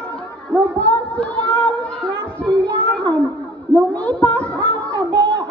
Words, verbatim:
Lubos siyang nasiyahan. Lumipas ang gabi